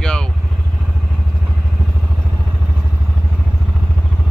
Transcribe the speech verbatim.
Go.